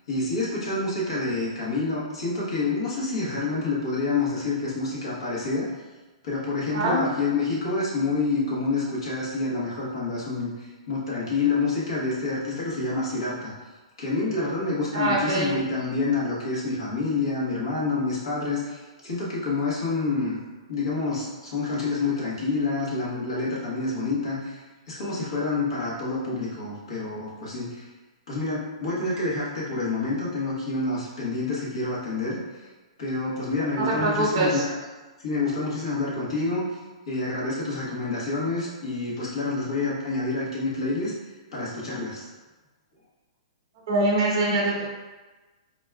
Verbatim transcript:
Y sí he escuchado música de Camilo, siento que no sé si realmente le podríamos decir que es música parecida, pero por ejemplo Ah, aquí en México es muy común escuchar así, a lo mejor cuando es un muy tranquilo, música de este artista que se llama Siddhartha, que a mí la verdad me gusta ah, muchísimo y ok. también a lo que es mi familia, mi hermano, mis padres. Siento que como es un, digamos, son canciones muy tranquilas, la, la letra también es bonita, es como si fueran para todo público, pero pues sí. Pues mira, voy a tener que dejarte por el momento, tengo aquí unos pendientes que quiero atender, pero pues mira, me No te gustó muchísimo preocupes. hablar, sí, me gustó muchísimo hablar contigo, eh, agradezco tus recomendaciones y pues claro, las voy a añadir aquí en mi playlist para escucharlas. Ok, me